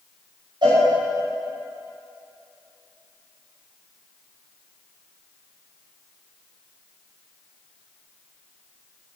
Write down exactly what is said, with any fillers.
(no speech)